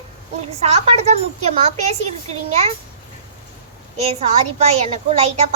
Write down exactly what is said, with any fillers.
உங்களுக்கு சாப்பாடு தான் முக்கியமா பேசிக்கிட்டு இருக்கீங்க? ஏ சாரிப்பா, எனக்கும் லைட்டா